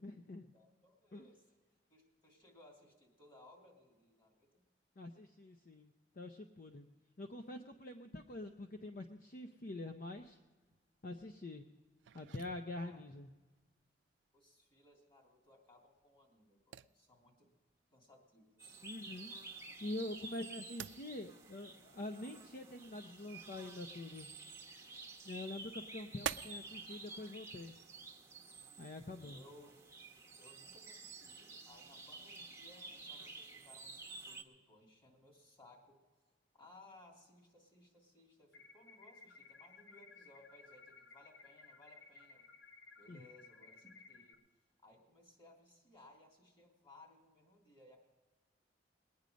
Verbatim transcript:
Tu, tu chegou a assistir toda a obra do Naruto? Assisti, sim. Até o Shippuden. Eu confesso que eu pulei muita coisa, porque tem bastante filler, mas assisti. Até a Guerra Ninja. Os fillers de Naruto acabam com o anime, pô. São muito cansativos. Uhum. E eu comecei a assistir, eu, eu nem tinha terminado de lançar ainda tudo. Eu lembro que eu fiquei um tempo sem assistir e depois voltei. Aí acabou. Eu, eu nunca assisti. Aí na pandemia, os amigos ficaram tudo, pô, enchendo meu saco. Ah, assista, assista, assista. Eu falei, pô, não vou assistir, tem mais de mil episódios. Aí eu vale a pena, vale a pena. Beleza, vou assistir. Aí comecei a viciar e assistia vários no mesmo dia. E